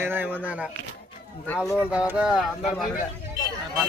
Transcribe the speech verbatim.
నాలుగు రోజుల తర్వాత అందరు